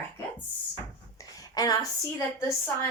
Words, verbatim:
brackets. And I see that this side